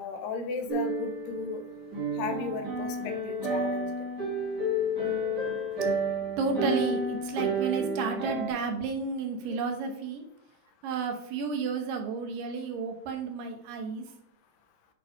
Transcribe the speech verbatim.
Uh, always uh, good to have your perspective challenged. Totally. It's like when I started dabbling in philosophy a few years ago, really opened my eyes.